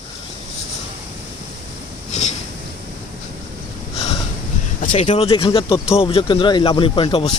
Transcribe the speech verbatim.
আচ্ছা, এটা হলো যে এখানকার তথ্য অভিযোগ কেন্দ্র, এই লাবণী পয়েন্ট অবস্থিত।